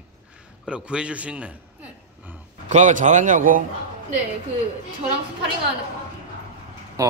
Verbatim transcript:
그래 구해줄 수 있네. 네. 어. 그 아가 잘하냐고? 네, 그 저랑 스파링하는. 어.